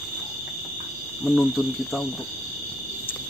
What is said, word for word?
menuntun kita untuk